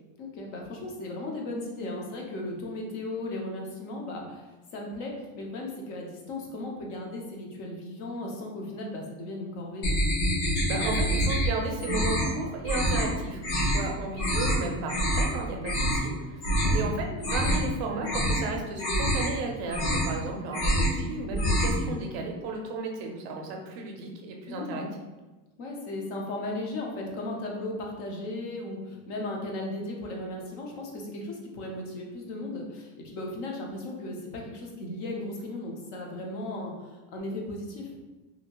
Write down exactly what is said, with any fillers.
OK, bah, franchement, c'est vraiment des bonnes idées, hein. C'est vrai que le ton météo, les remerciements, bah, ça me plaît, mais le problème, c'est qu'à distance, comment on peut garder ces rituels vivants sans qu'au final, bah, ça devienne une corvée? Bah, en fait, il faut garder ces moments courts et interactifs, que ce soit en vidéo ou même par chat, il n'y a pas de souci. Et en fait, varier les formats pour que ça reste spontané et agréable, comme par exemple un emoji ou même une question décalée pour le tour météo. Ça rend ça plus ludique et plus Mmh. interactif. Ouais, c'est c'est un format léger, en fait, comme un tableau partagé ou même un canal dédié pour les remerciements. Je pense que c'est quelque chose qui pourrait motiver plus de monde et puis, bah, au final, j'ai l'impression que c'est pas quelque chose qui est lié à une grosse réunion, donc ça a vraiment un un effet positif.